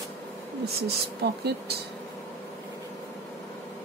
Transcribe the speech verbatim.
This is pocket.